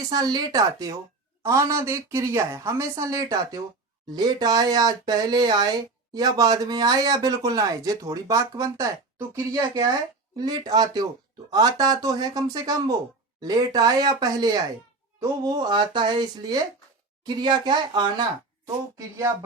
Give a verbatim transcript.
हमेशा लेट आते हो, आना देख क्रिया है, हमेशा लेट आते हो। लेट आए या पहले आए या बाद में आए या बिल्कुल ना आए, ये थोड़ी वाक्य बनता है। तो क्रिया क्या है, लेट आते हो। तो आता तो है कम से कम, वो लेट आए या पहले आए तो वो आता है, इसलिए क्रिया क्या है, आना। तो क्रिया